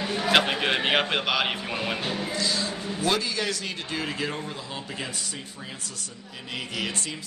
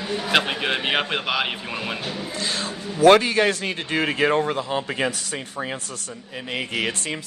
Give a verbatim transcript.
definitely good. I mean, you got to play the body if you want to win. What do you guys need to do to get over the hump against Saint Francis and, and Aggie? It seems